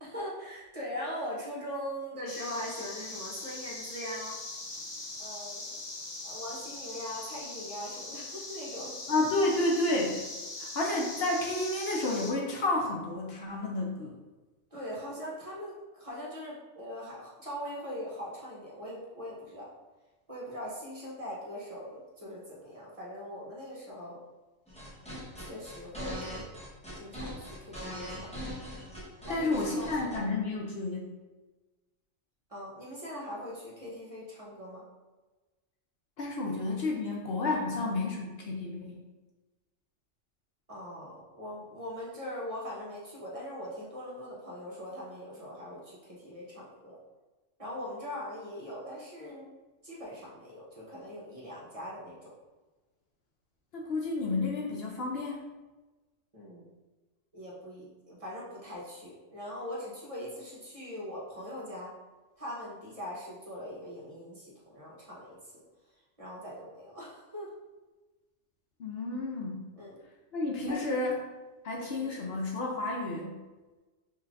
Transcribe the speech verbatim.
对，然后我初中的时候还喜欢那什么孙燕姿呀，呃，王心凌呀、蔡依林呀什么的那种。啊，对对对，而且在 K T V 的时候也会唱很多他们的歌。对，好像他们好像就是呃，还稍微会好唱一点，我也我也不知道，我也不知道新生代歌手就是怎么样，反正我们那个时候确实会经常去 K T V 唱。但是我现在反正没有追。嗯，你们现在还会去 K T V 唱歌吗？但是我觉得这边国外好像没什么 K T V。哦，我我们这儿我反正没去过，但是我听多伦多的朋友说，他们有时候还会去 K T V 唱歌。然后我们这儿好像也有，但是基本上没有，就可能有一两家的那种。那估计你们那边比较方便。嗯，也不一，反正不太去。然后我只去过一次，是去我朋友家，他们地下室做了一个影音系统，然后唱了一次，然后再就没有。嗯，嗯，那你平时还听什么？除了华语？